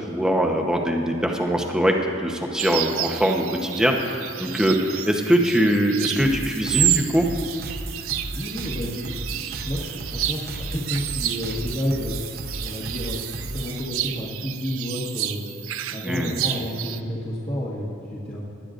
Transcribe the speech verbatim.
pouvoir avoir des des performances correctes, te sentir, heu, en forme au quotidien. Donc, heu, est-ce que tu est-ce que tu cuisines du coup? Oui, oui, bah, je moi, franchement, je suis quelqu'un qui, heu, de base, heu, on va dire, heu, très intéressé par la cuisine ou autre, heu, avant Mmh. avant de se mettre au sport et j'étais un